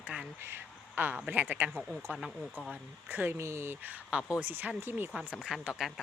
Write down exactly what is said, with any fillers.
การบริหารจัดการขององค์กรบางองค์กรเคยมีโพสิชันที่มีความสำคัญต่อการ